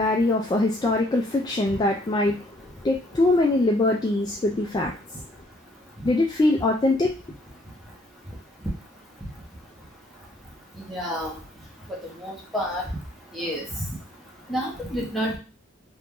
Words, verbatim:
diary of a historical fiction that might take too many liberties with the facts. Did it feel authentic? Yeah, for the most part, yes. Nothing did not